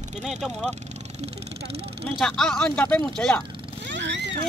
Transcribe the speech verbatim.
Ini cuma lo. Menca, ah, ah, tapi muncul ya.